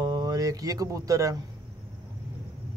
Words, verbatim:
और एक ये कबूतर है,